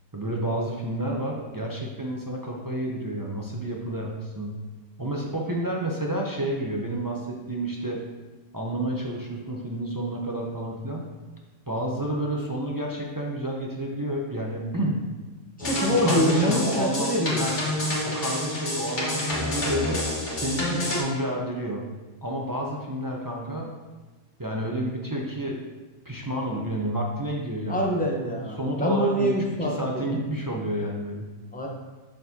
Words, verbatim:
Böyle bazı filmler var, gerçekten insana kafayı yediriyor ya, nasıl bir yapıda yapmışsın? O mes o filmler mesela şeye giriyor, benim bahsettiğim, işte, anlamaya çalışıyorsun filmin sonuna kadar falan filan. Bazıları böyle sonunu gerçekten güzel getirebiliyor. Yani İşte o karmaşayı, o anlamsızlığı, o karmaşayı, o anlamsızlığı böyle seni çok yardırıyor. Ama bazı filmler kanka, yani öyle bir bitiyor ki pişman oluyor yani vaktine gidiyor yani. Harbiden ya. Sonu Ben bunu niye tamamen üç üç iki saatin gitmiş oluyor yani böyle. Ay